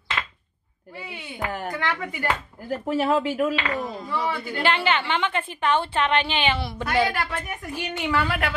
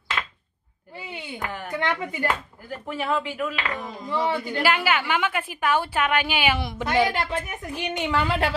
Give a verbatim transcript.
Wih, kenapa tidak? Tidak punya hobi dulu. Oh, hobi tidak enggak, enggak. Mama kasih tahu caranya yang benar. Saya dapatnya segini, Mama dapat